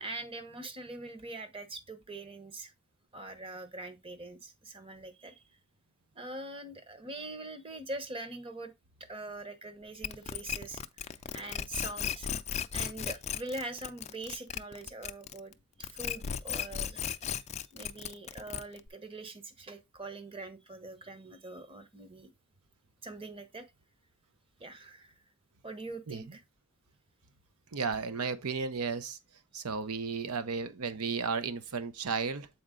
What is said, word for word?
and emotionally will be attached to parents or uh, grandparents, someone like that. And we will be just learning about uh, recognizing the faces and sounds, and we'll have some basic knowledge about food, or maybe uh, like relationships, like calling grandfather, grandmother, or maybe something like that. Yeah. What do you Yeah. think? Yeah, in my opinion, yes. So we uh, we- when we are infant child,